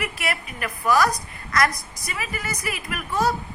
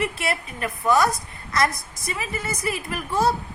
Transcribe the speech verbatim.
be kept in the first, and simultaneously it will go